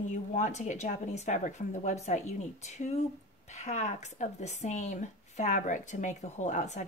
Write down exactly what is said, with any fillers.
you want to get Japanese fabric from the website, you need two packs of the same fabric to make the whole outside